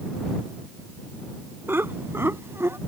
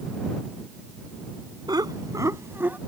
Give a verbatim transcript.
(no speech)